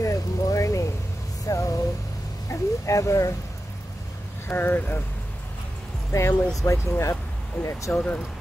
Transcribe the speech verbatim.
Good morning. So, have you ever heard of families waking up and their children